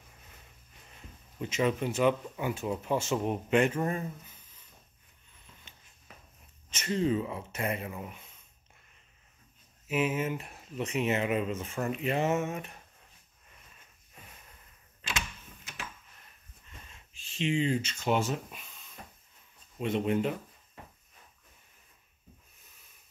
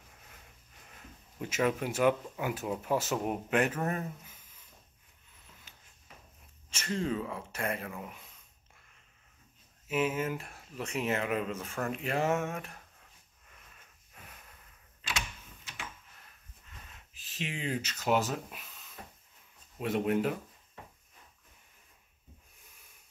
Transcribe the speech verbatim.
which opens up onto a possible bedroom. Two octagonal. And looking out over the front yard, huge closet with a window.